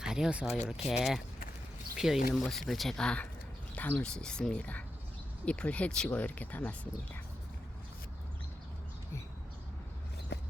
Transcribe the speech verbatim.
가려서 이렇게 비어있는 모습을 제가 담을 수 있습니다. 잎을 헤치고 이렇게 담았습니다.